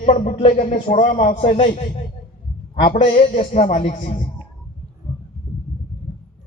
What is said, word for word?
પણ બુટલેગરને છોડવામાં આવશે નહીં. આપણે એ દેશના માલિક છીએ.